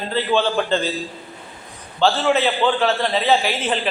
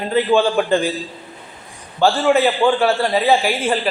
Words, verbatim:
இன்றைக்கு ஓதப்பட்டது. பத்ருடைய போர்க்களத்தில் நிறையா கைதிகள்